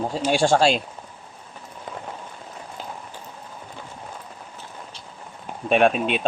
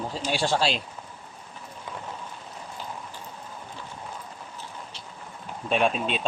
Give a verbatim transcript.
Na isa sakay. Hintay natin dito.